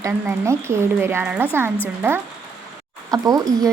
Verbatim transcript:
പെട്ടെന്ന് തന്നെ കേടുവരാനുള്ള ചാൻസ് ഉണ്ട്. അപ്പോൾ ഈ